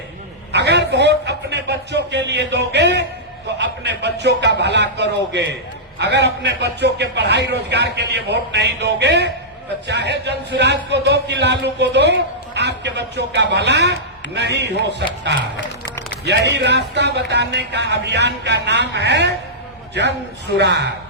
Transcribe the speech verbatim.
अगर वोट अपने बच्चों के लिए दोगे तो अपने बच्चों का भला करोगे। अगर अपने बच्चों के पढ़ाई रोजगार के लिए वोट नहीं दोगे तो चाहे जनसुराज को दो कि लालू को दो, आपके बच्चों का भला नहीं हो सकता है। यही रास्ता बताने का अभियान का नाम है जनसुराज।